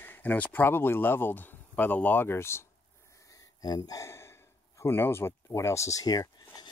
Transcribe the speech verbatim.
And it was probably leveled by the loggers. And who knows what, what else is here.